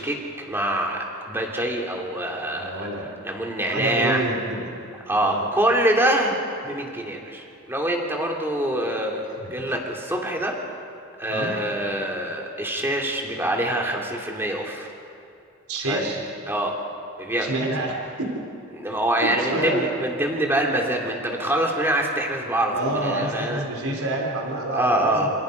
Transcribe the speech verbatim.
كيك مع كوبايه شاي او ليمون نعناع، اه كل ده ب مية جنيه يا باشا. لو انت برضو بيقول لك الصبح ده آه الشاش بيبقى عليها خمسين في المية اوف. الشاش اه بيبيع. ما هو يعني من ضمن من ضمن بقى المزاج، ما انت بتخلص منها عايز تحبس بعرض. اه عايز تحبس بشيشه يعني. اه اه